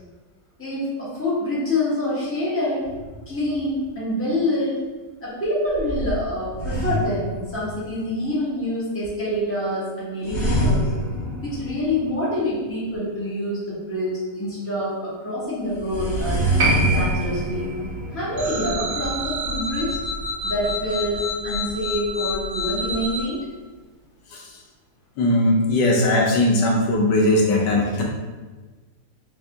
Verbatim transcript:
If a food bridges are shaded, clean, and well lit, uh, people will uh, prefer them. Some cities even use escalators and elevators, which really motivate people to use the bridge instead of uh, crossing the road uh, dangerously. Have you ever crossed the footbridge that felt unsafe or poorly maintained? Mm, yes, I have seen some food bridges that are